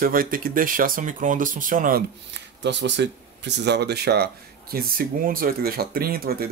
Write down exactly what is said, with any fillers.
você vai ter que deixar seu micro-ondas funcionando. Então se você precisava deixar quinze segundos, vai ter que deixar trinta, vai ter que